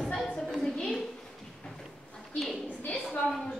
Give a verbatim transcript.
Писать, это за гей. Окей. Здесь вам нужно